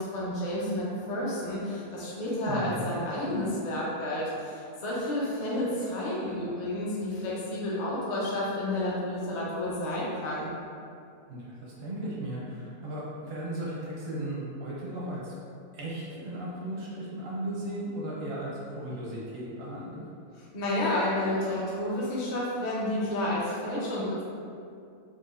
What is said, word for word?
von James Macpherson, das später als sein eigenes Werk galt. Solche Fälle zeigen übrigens, wie flexibel Autorschaft in der Literatur sein kann. Ja, das denke ich mir. Aber werden solche Texte denn heute noch als echt in Anführungsstrichen angesehen oder eher als Kuriosität behandelt? Naja, in der Literaturwissenschaft werden die klar als Fälschung